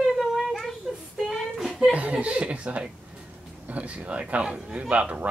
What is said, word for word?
She's like, she's like, come, he's about to run.